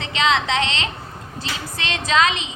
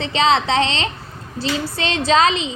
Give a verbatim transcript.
से क्या आता है, जीम से जाली,